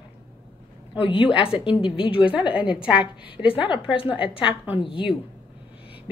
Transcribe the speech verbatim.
or you as an individual. It's not an attack. It is not a personal attack on you.